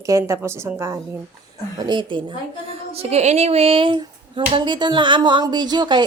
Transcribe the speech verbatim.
Ken, tapos isang kanin. one eighty na. Sige, anyway, hanggang dito lang amo ang video. Kay